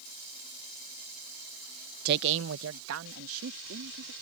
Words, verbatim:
Take aim with your gun and shoot into the